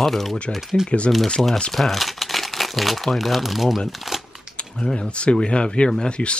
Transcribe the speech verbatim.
auto, which I think is in this last pack, but we'll find out in a moment. All right, let's see what we have here. Matthew